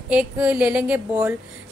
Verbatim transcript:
एक ले लेंगे बॉल,